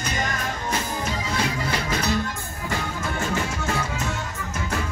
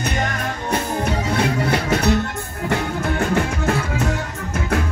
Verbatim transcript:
(no speech)